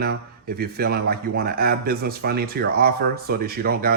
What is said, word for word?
Now, if you're feeling like you want to add business funding to your offer so that you don't got